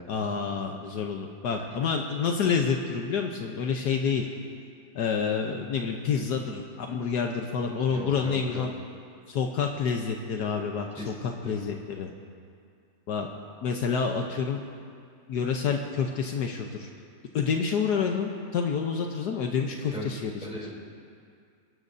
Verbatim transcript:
Aa, zor olur. Bak ama nasıl lezzetli biliyor musun? Öyle şey değil. Ee, ne bileyim pizzadır, hamburgerdir falan. O, buranın en güzel sokak lezzetleri abi bak. Sokak Kesinlikle. lezzetleri. Bak mesela atıyorum yöresel köftesi meşhurdur. Ödemiş'e uğrar mı? Tabii yolu uzatırız ama Ödemiş Evet, köftesi yeriz mesela. öyle.